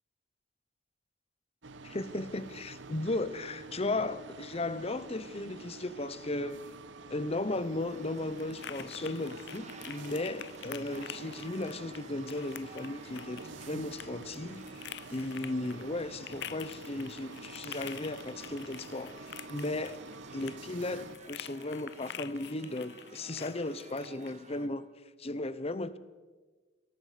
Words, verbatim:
Bon, tu vois, j'adore tes files de questions parce que euh, normalement, normalement, je parle seulement de foot, mais euh, j'ai j'ai eu la chance de grandir dans une famille qui était vraiment sportive. Et ouais, c'est pourquoi j'ai- j'ai- je suis arrivé à pratiquer autant de sport. Mais les pilotes ne sont vraiment pas familiers, donc si ça ne dérange pas, j'aimerais vraiment, j'aimerais vraiment